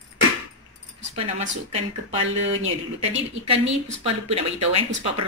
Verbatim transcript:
Puspa nak masukkan kepalanya dulu. Tadi ikan ni Puspa lupa nak bagi tahu eh. Puspa